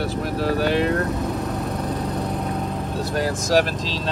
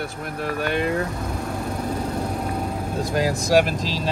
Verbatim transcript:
This window there. This van's seventeen